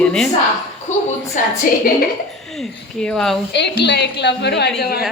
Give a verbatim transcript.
ને ખૂબ ઉત્સાહ છે કેવા એકલા એકલા ફરવા જવા